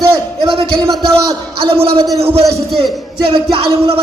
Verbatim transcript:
এভাবে কালিমার দাওয়াত আলেম উলামাদের উপর এসেছে। যে ব্যক্তি আলেম উলামা